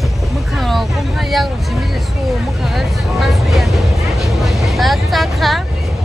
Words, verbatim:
mukha ko ma ya ro shi mi su mukha ma su ya ta ta kha